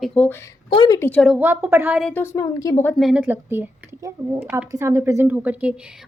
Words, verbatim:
Topic हो, कोई भी टीचर हो, वो आपको पढ़ा रहे हैं तो उसमें उनकी बहुत मेहनत लगती है, ठीक है। वो आपके सामने प्रेजेंट होकर के